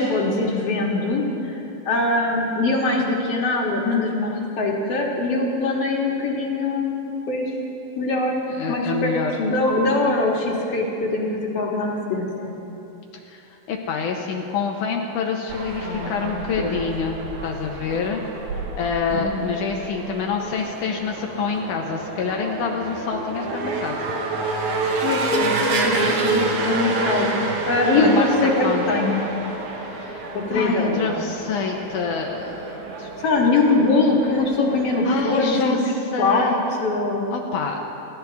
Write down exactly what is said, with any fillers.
vou dizer, vendo, ah, e eu mais do que a nada, mandas uma receita e eu planeio um bocadinho depois melhor, mais É, é melhor. perto da, da hora, o cheesecake que eu tenho que fazer com alguma antecedência. Epá, é assim, convém para solidificar um bocadinho, estás a ver? Ah, mas é assim, também não sei se tens maçapão em casa, se calhar ainda davas um saltinho a casa. Ah, e outra receita que tenho? Outra Outra receita. Sei lá, nenhum bolo que uma pessoa ponha no Ai, forno, já um sei. chocolate. Opa,